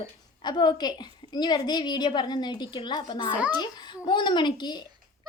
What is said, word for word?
അപ്പോൾ ഓക്കെ, ഇനി വെറുതെ വീഡിയോ പറഞ്ഞു നീട്ടിക്കുള്ള. അപ്പോൾ നാളേക്ക് മൂന്ന് മണിക്ക്